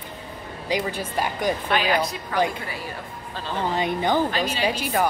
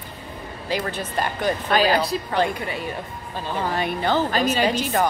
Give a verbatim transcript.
They were just that good, for I real. I actually probably like, could have ate another one. I know, those I mean, veggie I'd be, dogs.